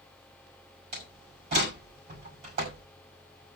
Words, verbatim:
(no speech)